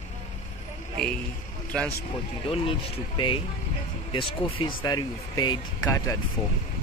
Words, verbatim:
pay transport. You don't need to pay. The school fees that you've paid catered for.